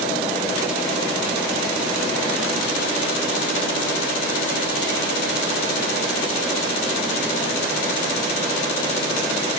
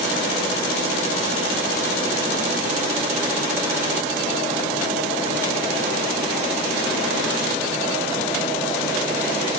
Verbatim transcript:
(no speech)